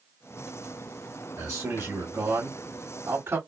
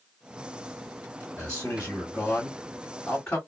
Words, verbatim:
As soon as you are gone, I'll come